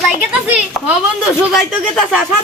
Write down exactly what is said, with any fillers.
লাইগেতাছি ও বন্ধু সুজাই তো গেতাছ